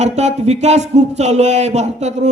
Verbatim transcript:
अर्थात विकास खूप चालू आहे भारतात.